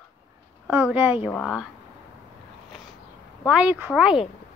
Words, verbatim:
Oh, there you are. Why are you crying?